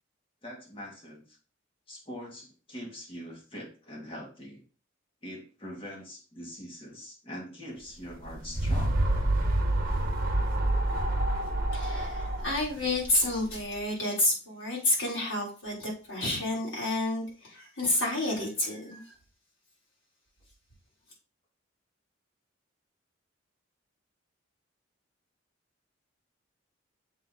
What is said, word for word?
That's massive. Sports keeps you fit and healthy. It prevents diseases and keeps your heart strong. I read somewhere that sports can help with depression and anxiety too.